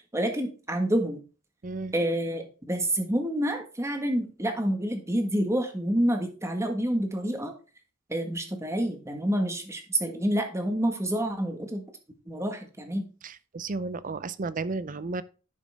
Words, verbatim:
ولكن عندهم إمم. آآ بس هُم فعلًا لأ، هُم بيقولوا لِك بيدّي روح وهُم بيتعلّقوا بيهم بطريقة آآ مش طبيعية، يعني هُم مش مش مسلّيين لأ، ده هُم فُظاع عن القطط بمراحل كمان. بُصّي، هو أنا آه، أسمع دايمًا إن هُم